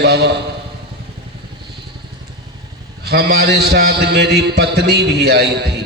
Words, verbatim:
बाबा हमारे साथ मेरी पत्नी भी आई थी।